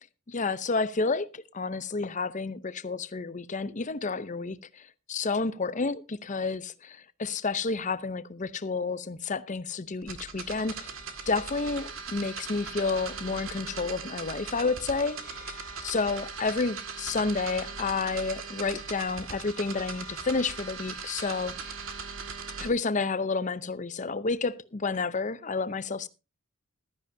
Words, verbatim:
Yeah, so I feel like honestly having rituals for your weekend, even throughout your week, so important because especially having like rituals and set things to do each weekend definitely makes me feel more in control of my life, I would say. So every Sunday, I write down everything that I need to finish for the week. So every Sunday, I have a little mental reset. I'll wake up whenever I let myself